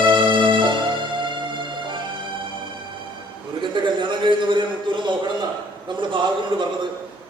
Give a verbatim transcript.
മുരുകന്റെ കല്യാണം കഴിഞ്ഞവരെ മുത്തൂര് നോക്കണം എന്നാണ് നമ്മുടെ ഭാഗത്തിനോട് പറഞ്ഞത്.